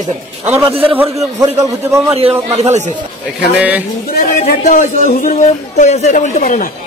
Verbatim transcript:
আমার বাতিজারে পরিকল্পিত মারি মারি ফেলেছে এখানে হুজুরের ঠেট দেওয়া হয়েছে হুজুর কই আছে এটা বলতে পারে না।